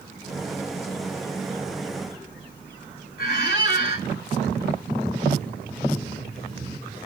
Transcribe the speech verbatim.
(no speech)